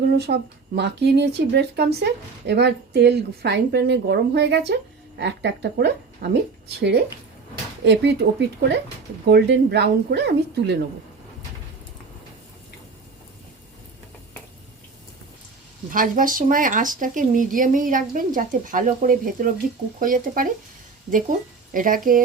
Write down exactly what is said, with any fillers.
এগুলো সব মাখিয়ে নিয়েছি ব্রেড ক্রাম্বসে। এবার তেল ফ্রাইং প্যানে গরম হয়ে গেছে, একটা একটা করে আমি ছেড়ে এপিট ওপিট করে গোল্ডেন ব্রাউন করে আমি তুলে নেব। ভাজবার সময় আঁচটাকে মিডিয়ামেই রাখবেন যাতে ভালো করে ভেতর অবধি কুক হয়ে যেতে পারে। দেখুন এটাকে